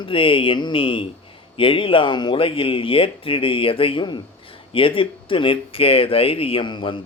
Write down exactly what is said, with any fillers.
என்றே எண்ணி எழிலாம் உலகில் ஏற்றிடு எதையும் எதிர்த்து நிற்க தைரியம் வந்து